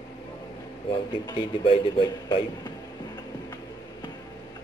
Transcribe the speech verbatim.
one fifty divided by five.